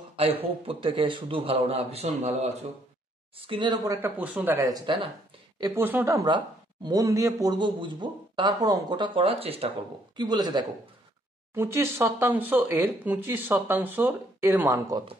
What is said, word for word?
I hope প্রত্যেকে শুধু ভালো না ভীষণ ভালো আছো। স্ক্রিনের ওপর একটা প্রশ্ন দেখা যাচ্ছে, তাই না? এই প্রশ্নটা আমরা মন দিয়ে পড়বো, বুঝবো, তারপর অঙ্কটা করার চেষ্টা করব। কি বলেছে দেখো, পঁচিশ শতাংশ এর পঁচিশ শতাংশ এর মান কত?